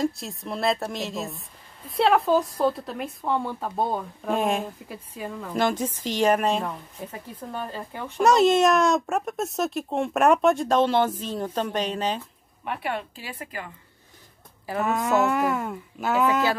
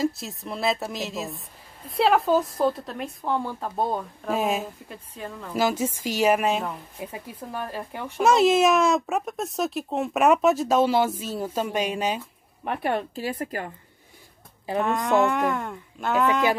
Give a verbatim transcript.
Importantíssimo, né, Tamires? É, e se ela for solta também, se for uma manta boa, ela é. não fica desfiando, não. Não desfia, né? Não. Essa aqui até é o show. Não, e a própria pessoa que compra, ela pode dar o nozinho também, Sim. né? Mas aqui, ó, queria essa aqui, ó. Ela não ah, solta. Ah. Essa aqui é a